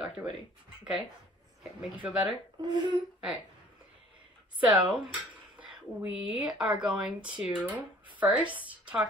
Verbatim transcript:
Doctor Woody. Okay? Okay, make you feel better? Mm-hmm. Alright. So, we are going to first talk